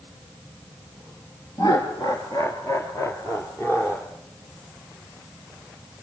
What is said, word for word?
(no speech)